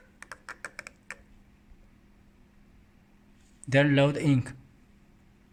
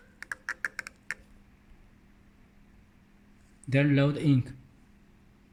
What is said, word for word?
Then load ink.